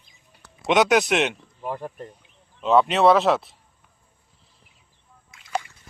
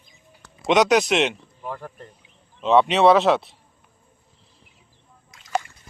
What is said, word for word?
কোথা থেকে এসছেন? বারাসাত থেকে। ও আপনিও বারাসাত?